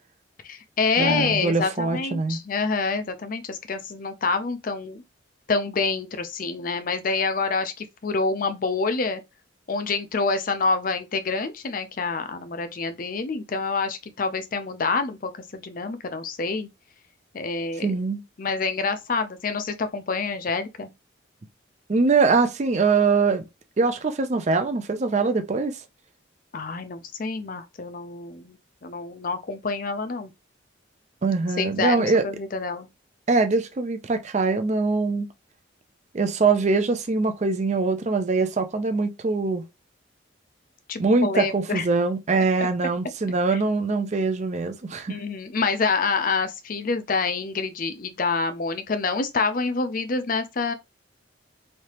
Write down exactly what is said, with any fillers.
da É, do holofote, né. exatamente. Aham, exatamente. As crianças não estavam tão tão dentro assim, né, mas daí agora eu acho que furou uma bolha, onde entrou essa nova integrante, né, que é a a namoradinha dele, então eu acho que talvez tenha mudado um pouco essa dinâmica, não sei. Eh, Sim. mas é engraçado, assim, eu não sei se tu acompanha a Angélica. Nã assim, hã, eu acho que ela fez novela, não fez novela depois? Ai, não sei, Marta, eu não eu não não acompanho ela não. Sei Aham. Não, zero sobre a eu vida dela. é, desde que eu vim pra cá eu não eu só vejo, assim, uma coisinha ou outra, mas daí é só quando é muito Tipo muita polêmica. confusão. É, não, senão eu não não vejo mesmo. Uhum. Mas a a as filhas da Ingrid e da Mônica não estavam envolvidas nessa